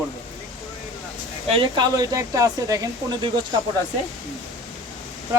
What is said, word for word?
পড়বে। এই যে কালো এটা একটা আছে দেখেন, পনেরো দুই গজ কাপড় আছে।